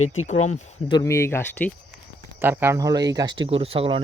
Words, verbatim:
ব্যতিক্রম ধর্মী এই গাছটি, তার কারণ হলো এই গাছটি গরু ছাগল